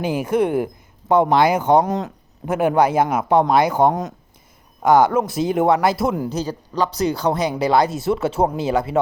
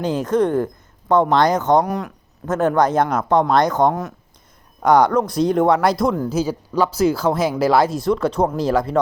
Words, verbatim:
นี่คือเป้าหมายของเพื่อนเอิ้นว่ายังอ่ะเป้าหมายของอ่าโรงสีหรือว่านายทุนที่จะรับซื้อข้าวแห้งได้หลายที่สุดก็ช่วงนี้ล่ะพี่น้อง